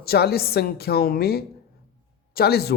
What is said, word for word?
चालीस संख्याओं में चालीस जोड़